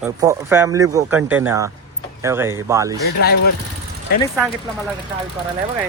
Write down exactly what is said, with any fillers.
Family content आहे. हे बघा हे बालिश ड्रायव्हर त्याने सांगितलं मला चावी करायला. बघा